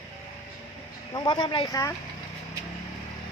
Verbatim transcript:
น้องบอสทำอะไรคะ